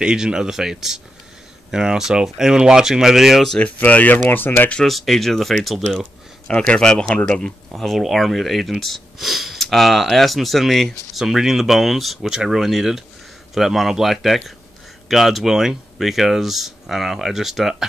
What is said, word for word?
the Agent of the Fates. You know, so if anyone watching my videos, if uh, you ever want to send extras, Agent of the Fates will do. I don't care if I have a hundred of them. I'll have a little army of agents. Uh, I asked them to send me some Reading the Bones, which I really needed for that mono black deck. God's willing, because, I don't know, I just, uh,